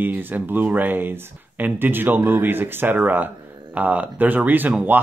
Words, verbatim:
and Blu-rays and digital movies, et cetera. Uh, there's a reason why